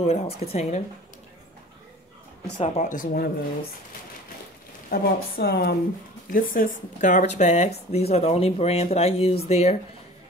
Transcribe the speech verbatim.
fluid ounce container. So I bought just one of those. I bought some Good Sense garbage bags. These are the only brand that I use there.